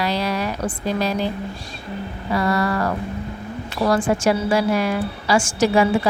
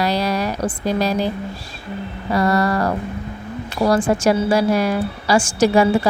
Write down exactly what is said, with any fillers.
आया है। उसमें मैंने आ, कौन सा चंदन है, अष्टगंध का